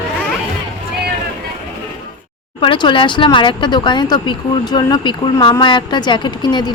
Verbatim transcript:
পরে চলে আসলাম আর একটা দোকানে। তো পিকুর জন্য পিকুর মামা একটা জ্যাকেট কিনে দিল।